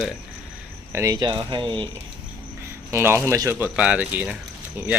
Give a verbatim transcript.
อันนี้จะเอาให้น้องๆที่มาช่วยปลดปลาตะกี้นะถุงใหญ่